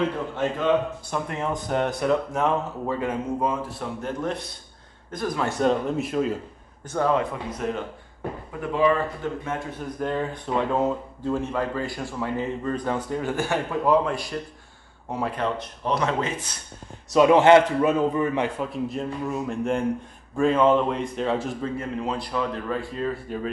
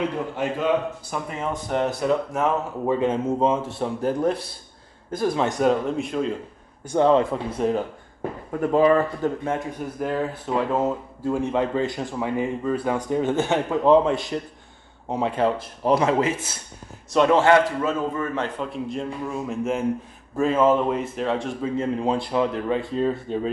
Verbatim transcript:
I got something else uh, set up now. We're gonna move on to some deadlifts. This is my setup. Let me show you. This is how I fucking set it up. Put the bar, put the mattresses there so I don't do any vibrations from my neighbors downstairs. And then I put all my shit on my couch, all my weights. So I don't have to run over in my fucking gym room and then bring all the weights there. I just bring them in one shot. They're right here. They're ready.